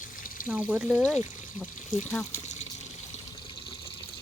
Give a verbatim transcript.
เน่าเบิดเลยบักพริกเข้า